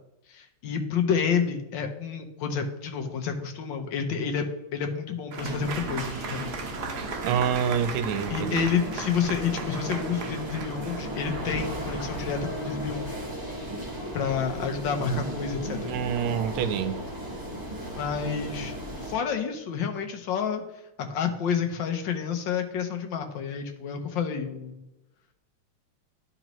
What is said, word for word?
E pro D M, é um, quando você, de novo, quando você acostuma, ele, te, ele, é, ele é muito bom pra você fazer muita coisa. Ah, entendi. entendi. E ele, se você, e, tipo, se você usa o Desmil, ele tem conexão direta com o Desmil pra ajudar a marcar coisa, etcétera. Hum, entendi. Mas, fora isso, realmente só a, a coisa que faz diferença é a criação de mapa. E aí, tipo, é o que eu falei.